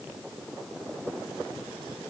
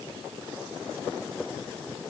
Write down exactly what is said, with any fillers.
(no speech)